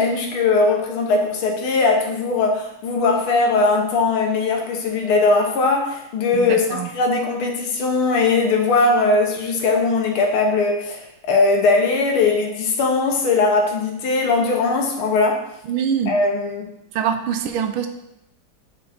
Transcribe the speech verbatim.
L'image que représente la course à pied, à toujours vouloir faire un temps meilleur que celui de la dernière fois, de s'inscrire à des compétitions et de voir jusqu'à où on est capable euh, d'aller, les, les distances, la rapidité, l'endurance, enfin, voilà. Oui, euh, savoir pousser un peu